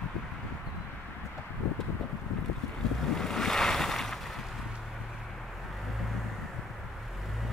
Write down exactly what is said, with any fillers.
(no speech)